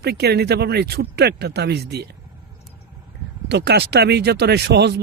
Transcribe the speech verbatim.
আপনি কেড়ে নিতে পারবেন এই ছোট্ট একটা তাবিজ দিয়ে। তো কাজটা আমি যতটা সহজ